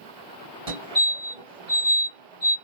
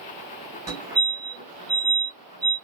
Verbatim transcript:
(no speech)